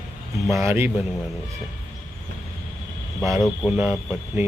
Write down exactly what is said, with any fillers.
મારી બનવાનું છે. બાળકોના, પત્ની